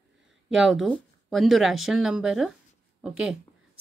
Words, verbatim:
ಯಾವುದು? ಒಂದು ration number. Okay,